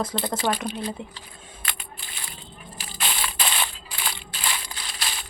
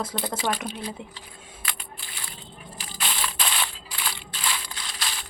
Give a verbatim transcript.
बसलं तर कसं वाटून राहिलं ते.